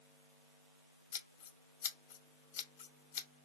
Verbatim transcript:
(no speech)